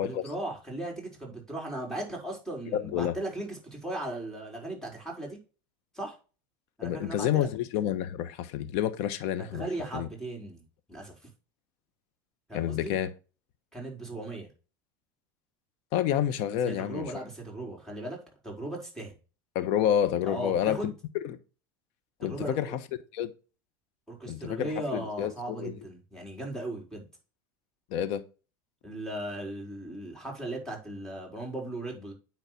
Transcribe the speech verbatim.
بتروح خليها تيجي كانت بتروح. انا بعت لك اصلا، بعت لك لينك سبوتيفاي على الاغاني بتاعت الحفله دي، صح؟ انا طب فاكر ان انت انا ازاي بعت ما لك. قلتليش يوم ان احنا نروح الحفله دي؟ ليه ما اقترحش علينا ان كانت احنا نروح غاليه الحفله دي؟ حبتين للاسف، فاهم كانت قصدي؟ بكام؟ كانت ب سبعمية. طب يا عم بس هي شغال يا عم، تجربه، مش لا بس هي تجربه، خلي بالك تجربه تستاهل. تجربه. اه تجربه، اه انا كنت هتاخد فاكر كنت تجربه فاكر حفله زياد. كنت فاكر اوركستراليه حفله زياد صعبه زوزو. جدا، يعني جامده قوي بجد. ده ايه ده؟ ال- الحفله اللي هي بتاعت ال- مروان بابلو وريد بول.